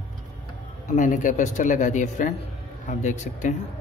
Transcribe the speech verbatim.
मैंने कैपेसिटर लगा दिया फ्रेंड, आप देख सकते हैं।